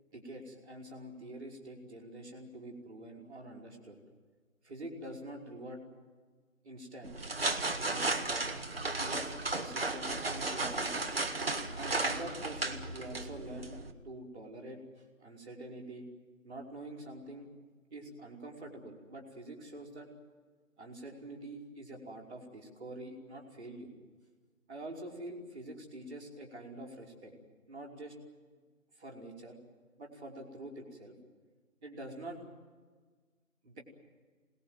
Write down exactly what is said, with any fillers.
decades and some theories take generation to be proven or understood. Physics does not reward instant interpretation. We also learn to tolerate uncertainty. Not knowing something is uncomfortable, but physics shows that uncertainty is a part of discovery, not failure. I also feel physics teaches a kind of respect, not just for nature, but for the truth itself. It does not beg